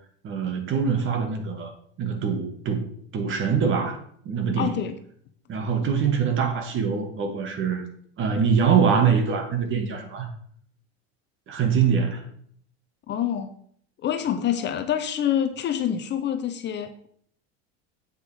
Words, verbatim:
呃周润发的那个那个赌赌赌神对吧？那部电哦，影，对，然后周星驰的《大话西游》，包括是呃你养我啊那一段，那个电影叫什么？很经典。哦，我也想不太起来了，但是确实你说过的这些，